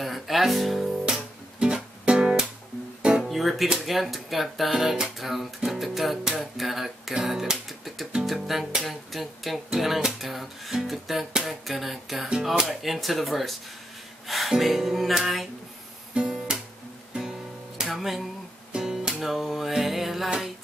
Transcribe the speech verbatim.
F. You repeat it again. Alright, into the verse. Midnight coming, no light.